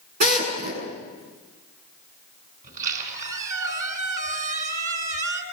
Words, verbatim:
(no speech)